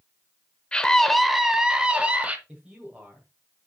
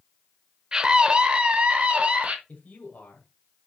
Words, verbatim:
If you are